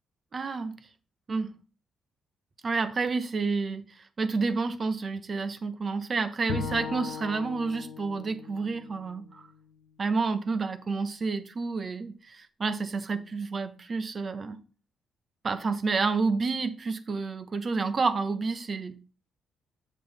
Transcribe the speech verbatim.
Ah OK. Mmh. Ouais, après oui, c'est ouais, tout dépend, je pense, de l'utilisation qu'on en fait. Après, oui, c'est vrai que moi, ce serait vraiment juste pour découvrir, heu, vraiment un peu, bah, comment c'est et tout et voilà, ça ça serait plus ouais, plus, heu, bah, enfin, c'est mais un hobby plus que qu'autre chose et encore un hobby, c'est